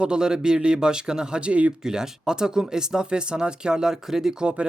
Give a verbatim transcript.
Odaları Birliği Başkanı Hacı Eyüp Güler, Atakum Esnaf ve Sanatkarlar Kredi Kooperatif